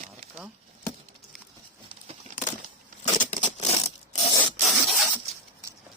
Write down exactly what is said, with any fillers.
арка.